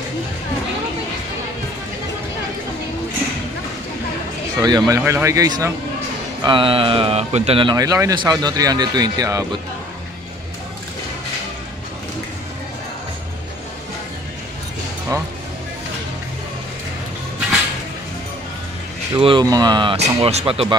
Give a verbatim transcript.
So yan, malaki-laki guys, no? Uh, punta na lang kayo. Laki ng sound, no? three twenty abot. Oh. Siguro mga isang oras pa to ba?